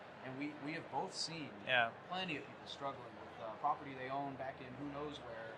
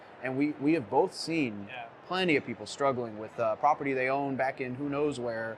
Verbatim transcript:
And we, we have both seen yeah. plenty of people struggling with uh, property they own back in who knows where,